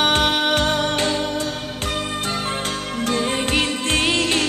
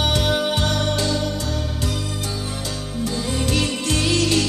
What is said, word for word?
để gìn